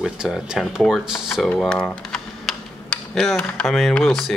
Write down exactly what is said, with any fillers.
with uh, ten ports. So uh, yeah, I mean, we'll see.